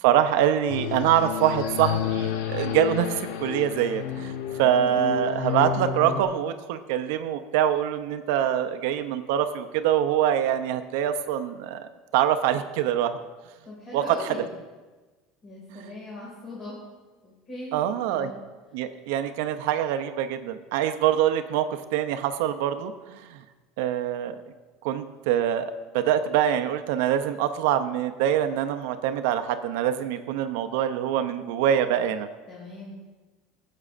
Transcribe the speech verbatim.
فراح قال لي: "أنا أعرف واحد صاحبي جاله نفس الكلية زيّك، فهابعت لك رقمه وادخل كلمه وبتاع وقُل له إن أنت جاي من طرفي وكده، وهو يعني هتلاقيه أصلًا اتعرّف عليك كده لوحده." طب حلو وقد حدث. أوي. يا سلام على الصُدف! أوكي، آه، آه. ي يعني كانت حاجة غريبة جدًا. عايز برضه أقول لِك موقف تاني حصل برضه، آآ كنت بدأت بقى يعني قُلت أنا لازم أطلع من الدايرة إن أنا مُعتمد على حد، أنا لازم يكون الموضوع اللي هو من جوايا بقى أنا. تمام.